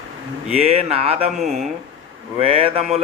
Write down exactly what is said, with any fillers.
ఏ నాదము వేదముల